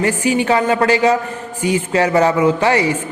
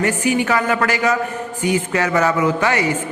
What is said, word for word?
हमें सी निकालना पड़ेगा। सी स्क्वायर बराबर होता है